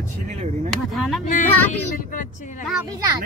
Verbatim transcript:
अच्छी नहीं लग रही ना, बिल्कुल अच्छी नहीं लग रही।